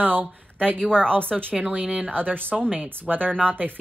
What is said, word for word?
know that you are also channeling in other soulmates, whether or not they feel